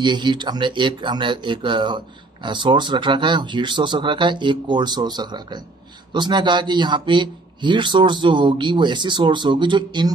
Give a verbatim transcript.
ये हीट हमने एक हमने एक सोर्स रख रखा है, हीट सोर्स रख रखा है, एक कोल्ड सोर्स रख रखा है। तो उसने कहा कि यहाँ पे हीट सोर्स जो होगी वो ऐसी सोर्स होगी जो इन